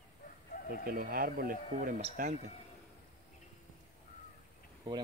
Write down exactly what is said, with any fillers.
porque los árboles cubren bastante.